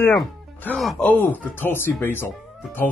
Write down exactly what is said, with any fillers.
Oh, the Tulsi basil. The Tulsi